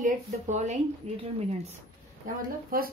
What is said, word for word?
Let the following determinants. त्यामधलं first